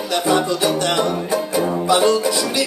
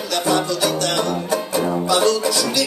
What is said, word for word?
Der Vater, der Darm, Ballon, Schule,